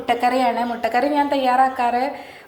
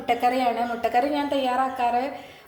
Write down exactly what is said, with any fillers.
മുട്ടക്കറിയാണ്. മുട്ടക്കറി ഞാൻ തയ്യാറാക്കാറ്